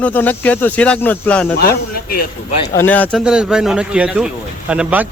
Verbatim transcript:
તો નક્કી હતું, ચિરાગનો જ પ્લાન હતો અને આ ચંદ્રેશભાઈ નું નક્કી હતું અને બાકી